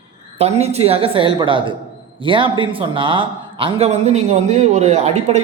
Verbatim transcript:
தன்னிச்சையாக செயல்படாது. ஏன் அப்படின்னு சொன்னால், அங்கே வந்து நீங்கள் வந்து ஒரு அடிப்படை